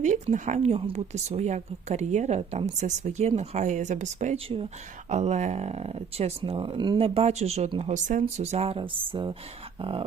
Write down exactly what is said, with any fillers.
Вік, нехай в нього буде своя кар'єра, там все своє, нехай я забезпечую, але, чесно, не бачу жодного сенсу зараз